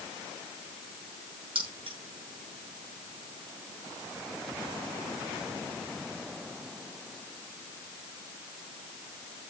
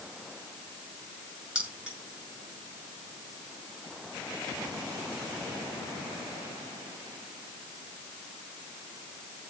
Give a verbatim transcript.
(no speech)